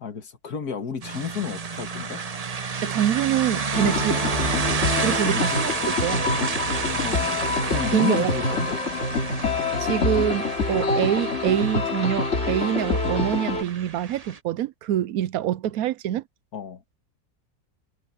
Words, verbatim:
알겠어. 그럼 야, 우리 장소는 어떻게 할 건데? 근데 장소는 걔네 집. 우리 거기 다 신경 쓸 거야. 어, 그럼 비행기 누구랑 가야 돼? 연락할게. 지금 어, A A 자녀 A네 어- 어머니한테 이미 말해뒀거든. 그 일단 어떻게 할지는. 어,